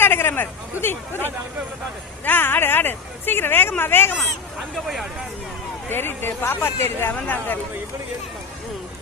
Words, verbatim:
எடுக்கிற மாதிரி குதி குதி ஆ ஆடு ஆடு சீக்கிரம் வேகமா வேகமா தெரியுது பாப்பா தெரியுது அவன் தான் தெரியும்.